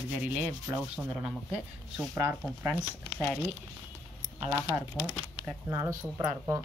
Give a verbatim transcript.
ஜரியிலே blouse வந்துடும் நமக்கு. சூப்பராக இருக்கும் ஃப்ரெண்ட்ஸ். சாரீ அழகாக இருக்கும், கட்டினாலும் சூப்பராக இருக்கும்.